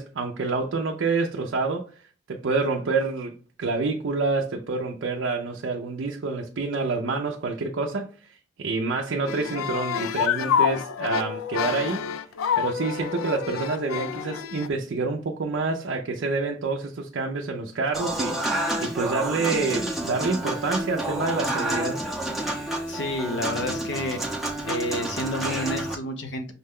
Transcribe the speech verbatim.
aunque el auto no quede destrozado, te puede romper clavículas, te puede romper, ah, no sé, algún disco en la espina, las manos, cualquier cosa. Y más si no traes cinturón, literalmente es ah, quedar ahí. Pero sí, siento que las personas deberían quizás investigar un poco más a qué se deben todos estos cambios en los carros y, y pues darle, darle importancia al tema de la seguridad. Sí, la verdad es que, eh, siendo muy honestos, mucha gente